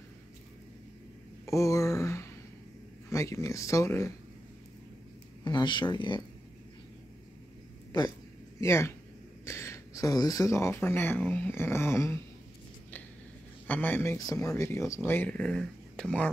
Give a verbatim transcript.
Or I might get me a soda. I'm not sure yet. But yeah. So this is all for now. And um I might make some more videos later, tomorrow.